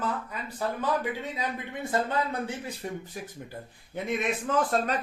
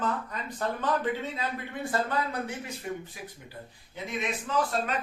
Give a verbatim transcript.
and Salma between and between Salma and Mandeep is six meters. यानी रेशमा और सलमा